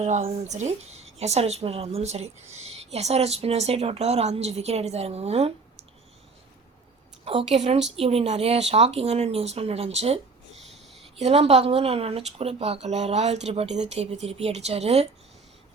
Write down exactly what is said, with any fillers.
இருந்தாலும் சரி, எஸ்ஆர்ஹெச் ஸ்பின்னராக இருந்தாலும் சரி. எஸ்ஆர்ஹெச் ஸ்பின்னர்ஸே டோட்டலாக ஒரு அஞ்சு விக்கெட் எடுத்தாருங்க. ஓகே ஃப்ரெண்ட்ஸ், இப்படி நிறைய ஷாக்கிங்கான நியூஸ்லாம் நடந்துச்சு. இதெல்லாம் பார்க்கும்போது நான் நினச்சி கூட பார்க்கல. ராயல் திரிபாட்டி தான் திருப்பி திருப்பி அடித்தார்.